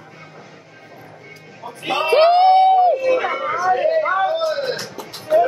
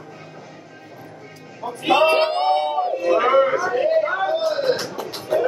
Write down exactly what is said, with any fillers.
Oh!